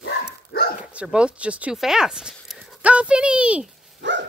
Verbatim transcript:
They're both just too fast. Go, Finny!